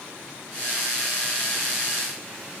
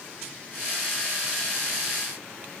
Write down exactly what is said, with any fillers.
(no speech)